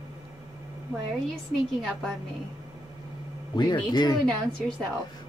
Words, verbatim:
Why are you sneaking up on me? We you are need getting, to announce yourself.